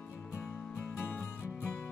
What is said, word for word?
(no speech)